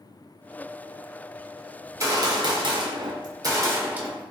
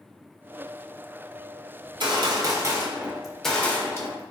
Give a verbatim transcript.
(no speech)